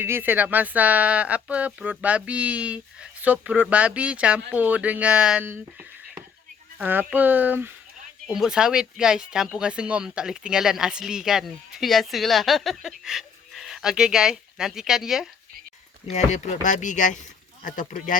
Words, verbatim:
Jadi saya nak masak apa? Perut babi. Sup perut babi campur dengan apa? Umbut sawit guys. Campur dengan sengom. Tak boleh ketinggalan, asli kan. Biasalah. Okay guys. Nantikan ya. Ni ada perut babi guys. Atau perut jalan.